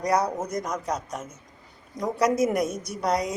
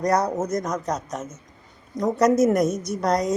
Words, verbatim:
ਵਿਆਹ ਉਹਦੇ ਨਾਲ ਕਰਤਾ ਨੇ। ਉਹ ਕਹਿੰਦੀ ਨਹੀਂ ਜੀ ਮੈਂ